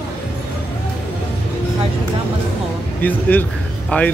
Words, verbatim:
Biz ırk ayrı